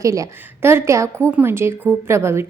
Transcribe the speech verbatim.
केल्या तर त्या खूप म्हणजे खूप प्रभावित